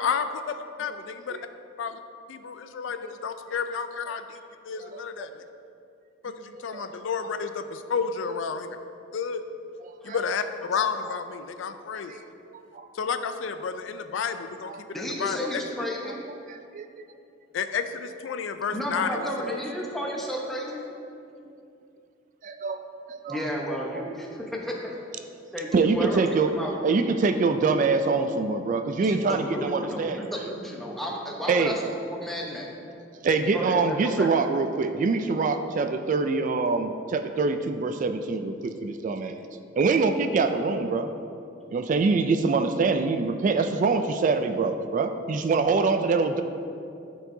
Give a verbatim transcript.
I put up with that, but then you better ask about Hebrew Israelite niggas. Don't scare me. I don't care how deep it is and none of that, nigga. What the fuck is you talking about? The Lord raised up a soldier around here. Good. You better act around about me, nigga. I'm crazy. So like I said, brother, in the Bible, we're going to keep it in the Bible. In Exodus twenty and verse no, nine. No, no, no. Did you just call yourself crazy? Yeah, well, you, you can take your hey, you can take your dumb ass on somewhere, bro, because you ain't trying to get no understanding. Hey, hey, get um get Sirach real quick. Give me Sirach chapter thirty, um chapter thirty-two, verse seventeen, real quick for this dumb ass. And we ain't gonna kick you out the room, bro. You know what I'm saying? You need to get some understanding. You need to repent. That's what's wrong with you Saturday brothers, bro. You just want to hold on to that old.